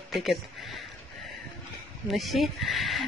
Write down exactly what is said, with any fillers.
Take it. ماشي